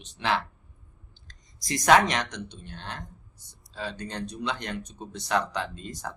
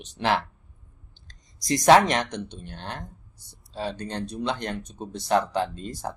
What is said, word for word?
Nah, sisanya tentunya dengan jumlah yang cukup besar tadi,